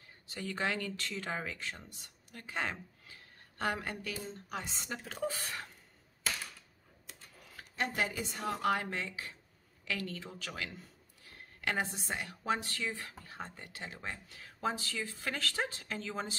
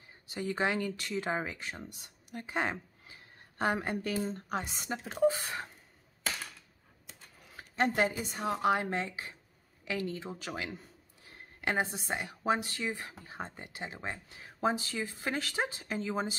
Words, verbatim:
So you're going in two directions. Okay. Um, and then I snip it off. And that is how I make a needle join. And as I say, once you've, let me hide that tail away. Once you've finished it and you want to